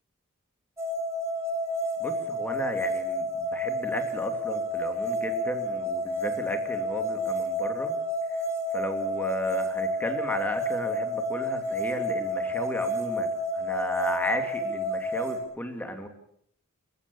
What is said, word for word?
بص، هو انا يعني بحب الاكل اصلا في العموم جدا، وبالذات الاكل اللي هو بيبقى من بره. فلو آه، هنتكلم على اكل انا بحب اكلها، فهي ال- المشاوي عموما. انا عاشق للمشاوي بكل انواع.